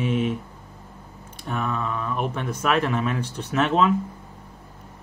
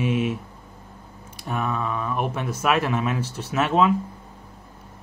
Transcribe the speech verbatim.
I uh, opened the site and I managed to snag one.